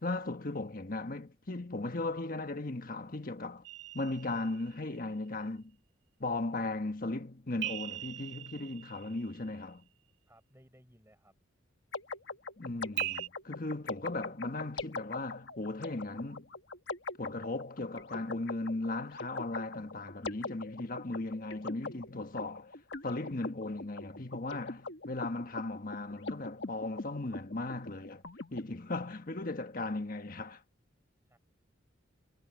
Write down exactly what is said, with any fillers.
ล่าสุดคือผมเห็นนะไม่พี่ผมก็เชื่อว่าพี่ก็น่าจะได้ยินข่าวที่เกี่ยวกับมันมีการให้ เอ ไอ ในการปลอมแปลงสลิปเงินโอนอ่ะพี่พี่พี่ได้ยินข่าวเรื่องนี้อยู่ใช่ไหมครับครับได้ได้ยินเลยครับอืมคือคือผมก็แบบมานั่งคิดแบบว่าโหถ้าอย่างนั้นผลกระทบเกี่ยวกับการโอนเงินร้านค้าออนไลน์ต่างๆแบบนี้จะมีวิธีรับมือยังไงจะมีวิธีตรวจสอบสลิปเงินโอนยังไงอ่ะพี่เพราะว่าเวลามันทำออกมามันก็แบบปลอมเสมือนมากเลยอ่ะพี่จริงว่าไม่รู้จะจัดการยังไงอ่ะ